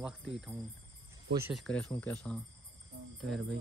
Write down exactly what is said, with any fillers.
वक्त ही थो कोशिश करे कि असां तैर भाई